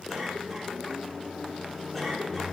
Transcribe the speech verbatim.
(no speech)